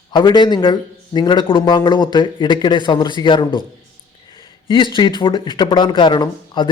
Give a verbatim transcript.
അവിടെ നിങ്ങൾ നിങ്ങളുടെ കുടുംബാംഗങ്ങളുമൊത്ത് ഇടയ്ക്കിടെ സന്ദർശിക്കാറുണ്ടോ? ഈ സ്ട്രീറ്റ് ഫുഡ് ഇഷ്ടപ്പെടാൻ കാരണം അത്